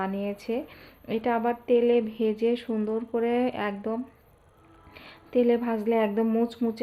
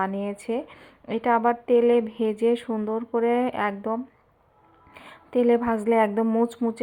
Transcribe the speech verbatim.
বানিয়েছে। এটা আবার তেলে ভেজে সুন্দর করে একদম তেলে ভাজলে একদম মুচমুচে